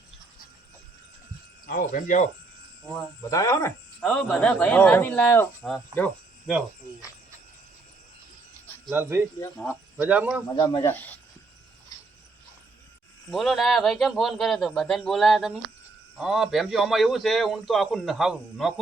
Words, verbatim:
આવો કેમ જાઓ બધા આવ્યો ને આવો બધા ભાઈ નાની લાયો હા જો જો લાલભાઈ હા મજામાં મજા મજા બોલો ડાયા ભાઈ કેમ ફોન કર્યો તો બધાને બોલાયા તમે હા ભેમજી આમાં એવું છે હું તો આખું હાવ નોખું